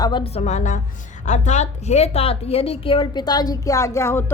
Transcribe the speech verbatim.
अवध समाना। अर्थात हे तात, यदि केवल पिताजी की आज्ञा हो तो